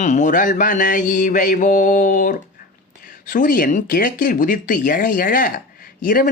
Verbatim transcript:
முரல்வன இவைவோர். சூரியன் கிழக்கில் உதித்து எழ எழ இரவு